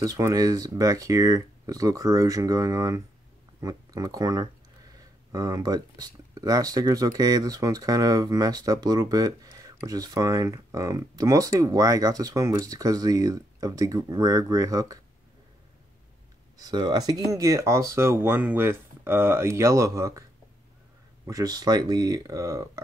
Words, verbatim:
This one is back here. There's a little corrosion going on on the, on the corner. Um, but that sticker's okay. This one's kind of messed up a little bit, which is fine. Um, the mostly why I got this one was because of the, of the rare gray hook. So I think you can get also one with uh, a yellow hook, which is slightly uh,